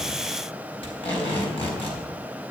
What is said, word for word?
(no speech)